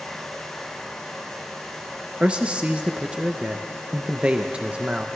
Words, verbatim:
Ursus seized the pitcher again and conveyed it to his mouth.